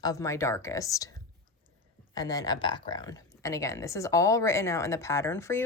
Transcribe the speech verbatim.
of my darkest, and then a background. And again, this is all written out in the pattern for you.